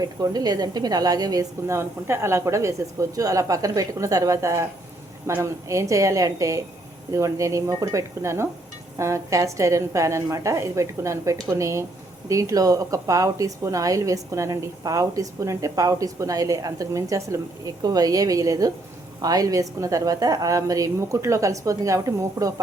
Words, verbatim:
పెట్టుకోండి. లేదంటే మీరు అలాగే వేసుకుందాం అనుకుంటే అలా కూడా వేసేసుకోవచ్చు. అలా పక్కన పెట్టుకున్న తర్వాత మనం ఏం చేయాలి అంటే, ఇదిగోండి నేను ఈ మూకుడు పెట్టుకున్నాను, క్యాస్ట్ ఐరన్ ప్యాన్ అనమాట. ఇది పెట్టుకున్నాను. పెట్టుకుని దీంట్లో ఒక పావు టీ స్పూన్ ఆయిల్ వేసుకున్నానండి. పావు టీ స్పూన్ అంటే పావు టీ స్పూన్ ఆయిలే, అంతకు మించి అసలు ఎక్కువ ఏ వేయలేదు. ఆయిల్ వేసుకున్న తర్వాత మరి మూకుట్లో కలిసిపోతుంది కాబట్టి మూకుడు